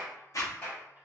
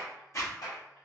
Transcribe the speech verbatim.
(no speech)